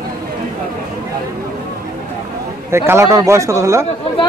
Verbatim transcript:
এই কালোটার বয়স কত হলো?